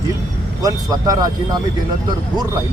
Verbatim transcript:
पण स्वतः राजीनामे देणं तर दूर राहील.